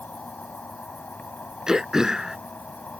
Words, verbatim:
(no speech)